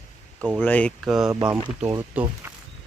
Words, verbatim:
कौला एक बांबू तोड़तो